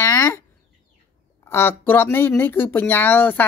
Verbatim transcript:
á à, crop này này cứ bây giờ